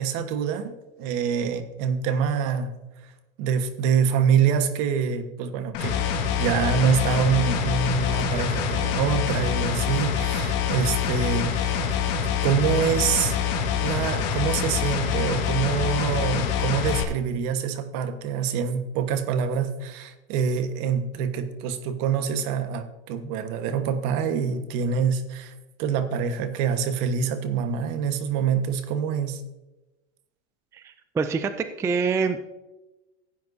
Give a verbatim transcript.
esa duda eh, en tema de, de familias que, pues bueno, que ya no está un- una pareja con otra y así, este, ¿cómo es la, cómo se siente o cómo, cómo describirías esa parte, así en pocas palabras, eh, entre que pues tú conoces a, a tu verdadero papá y tienes pues la pareja que hace feliz a tu mamá en esos momentos? ¿Cómo es? Pues fíjate que